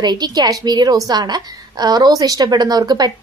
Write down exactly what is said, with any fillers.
Variety Kashmiri rose ആണ്. Rose ഇഷ്ടപ്പെടുന്നവർക്ക്